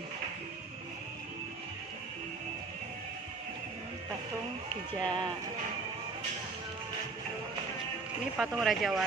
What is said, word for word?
Patung Kijang. Ini patung Raja Wali.